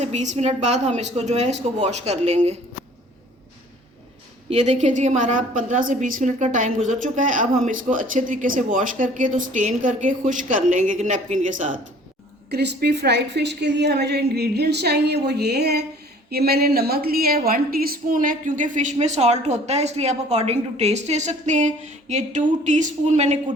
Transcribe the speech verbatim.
बीस मिनट बाद हम इसको जो है इसको वॉश कर लेंगे। ये देखिए जी हमारा पंद्रह से बीस मिनट का टाइम गुजर चुका है। अब हम इसको अच्छे तरीके से वॉश करके तो स्टेन करके खुश कर लेंगे नैपकिन के साथ। क्रिस्पी फ्राइड फ़िश के लिए हमें जो इंग्रेडिएंट्स चाहिए वो ये हैं। ये मैंने नमक लिया है, वन टीस्पून है, क्योंकि फ़िश में सॉल्ट होता है इसलिए आप अकॉर्डिंग टू टेस्ट ले सकते हैं। ये टू टीस्पून मैंने